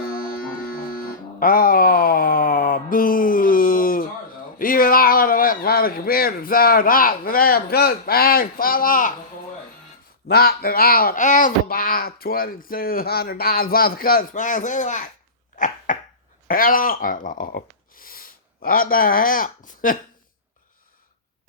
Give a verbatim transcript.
Oh, boo. Even I want to let my computer so not the damn good bang fell off. Not that I would ever buy twenty-two hundred dollars worth of cuts bags anyway. Hello. Hello. What the hell?